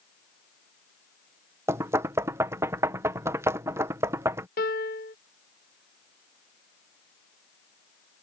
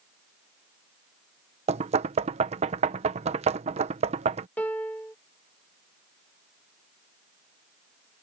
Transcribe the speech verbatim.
(no speech)